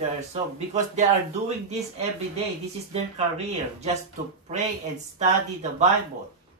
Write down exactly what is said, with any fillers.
So because they are doing this every day, this is their career, just to pray and study the Bible.